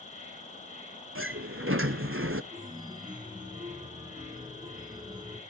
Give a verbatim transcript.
(no speech)